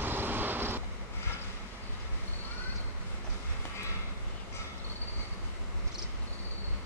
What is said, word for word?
(no speech)